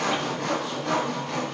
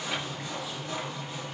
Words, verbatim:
(no speech)